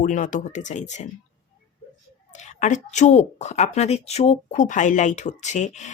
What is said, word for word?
পরিণত হতে চাইছেন। আর চোখ, আপনাদের চোখ খুব হাইলাইট হচ্ছে,